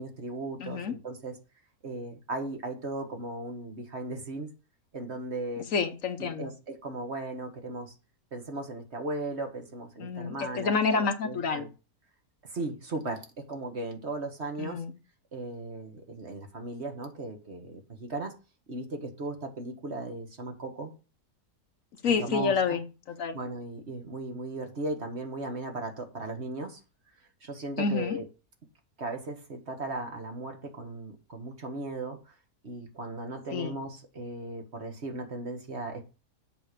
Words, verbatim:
tributos, Ujú. entonces, eh, hay hay todo como un behind the scenes en donde Sí, te entiendo. es es como, bueno, queremos pensemos en este abuelo, pensemos en esta Ujú, que estés de hermana, manera pensemos más en esta natural. sí, súper, es como que todos los años, Ujú. eh, en en las familias, ¿no?, que que mexicanas, y viste que estuvo esta película de se llama Coco muy Sí, sí, yo la famosa, vi, total. bueno, y y es muy muy divertida y también muy amena para to para los niños. Yo siento Ujú. que que a veces se trata a la a la muerte con con mucho miedo, y cuando no Sí. tenemos, eh, por decir, una tendencia, eh